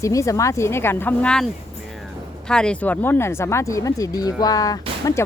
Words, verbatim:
สิมีสมาธิในการทำงานถ้าได้สวดมนต์น่ะสมาธิมันสิดีกว่ามันจะ